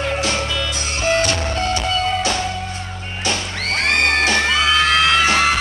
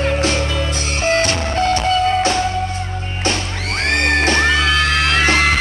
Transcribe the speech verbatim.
(no speech)